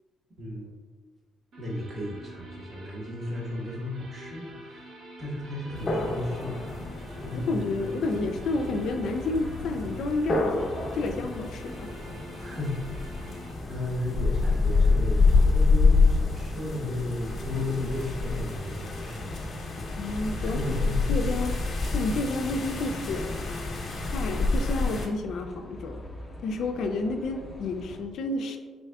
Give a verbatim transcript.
嗯，那你可以尝试一下南京，虽然说没什么好吃的，但是它还是很长寿的。我感觉我感觉也是，但我感觉南京在广州应该比这个鲜好吃吧。嗯，也是也是那种小吃的，就是中国的美食。嗯，主要是这边像这边那边就是菜，就虽然我很喜欢杭州，但是我感觉那边饮食真的是。